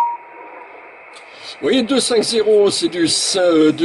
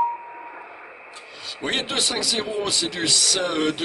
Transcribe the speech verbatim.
Oui, deux cent cinquante, c'est du, euh,